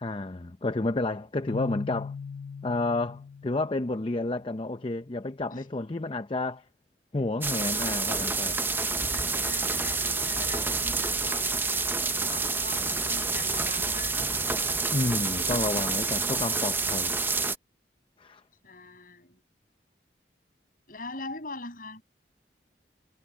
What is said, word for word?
อ่าก็ถือไม่เป็นไรก็ถือว่าเหมือนกับเอ่อถือว่าเป็นบทเรียนแล้วกันเนาะโอเคอย่าไปจับในส่วนที่มันอาจจะหวงแหนอ่าว่ากันไปอืมต้องระวังไว้ก่อนเพื่อความปลอดภัยใช่แล้วแล้วพี่บอลล่ะคะ